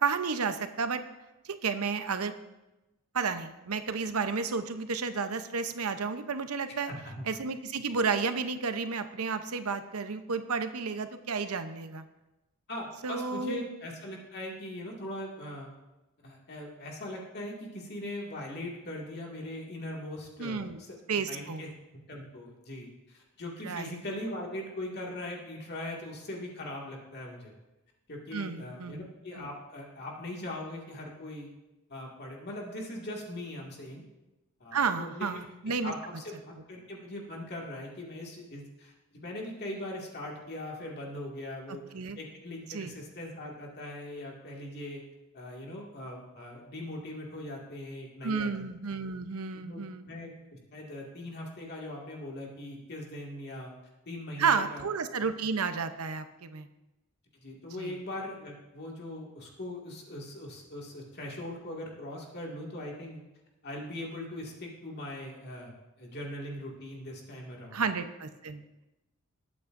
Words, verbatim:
कहा नहीं जा सकता बट ठीक है, मैं अगर पता नहीं, मैं कभी इस बारे में सोचूँगी तो शायद ज़्यादा स्ट्रेस में आ जाऊँगी, पर मुझे लगता है ऐसे में किसी की बुराइयाँ भी नहीं कर रही, मैं अपने आप से ही बात कर रही हूँ, कोई पढ़ भी लेगा तो क्या ही जान लेगा। हाँ, सो बस मुझे ऐसा लगता है कि ये ना थोड़ा अ अ, ऐ ऐसा लगता है कि किसी ने वायलेट कर दिया मेरे इनर मोस्ट हुँ, स स्पेस माइंड को, के सेंटर को। जी, जो कि राइट। फिज़िकली वायलेट कोई कर रहा है, पीट रहा है, तो उससे भी खराब लगता है मुझे। क्योंकि हुँ, अ, यू नो हुँ, कि हुँ, आप अ, आप नहीं चाहोगे कि हर कोई अ, पढ़े, मतलब this is just me I am saying. हाँ, तो हाँ, लेकिन हाँ, फिर नहीं मैं समझ आपसे बात सकती हूँ। करके मुझे मन कर रहा है कि मैं इस इस मैंने भी कई बार स्टार्ट किया, फिर बंद हो गया। वो ओके, एक कह लीजिए जी, रेजिस्टेंस आ जाता है, या कह लीजिए अ, you know a a, demotivate हो जाते हैं एक नई आदत। हुँ, हुँ, हुँ, तो हुँ। मैं शायद तीन हफ्ते का जो आपने बोला कि इक्कीस दिन या तीन महीने हाँ, का। थोड़ा-सा रूटीन आ जाता है आपके में। जी, जी। तो वो जी, एक बार अ, वो जो उसको उस उस उस उस थ्रेशोल्ड को अगर क्रॉस कर लूँ, तो I think I will be able to stick to my a, journaling routine this time around. Hundred percent